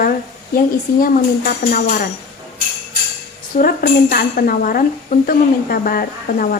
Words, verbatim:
yang isinya meminta penawaran. Surat permintaan penawaran untuk meminta penawaran